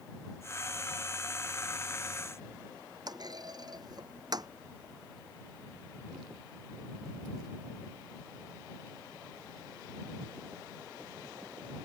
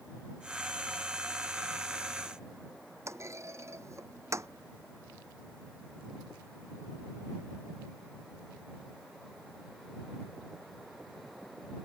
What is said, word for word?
(no speech)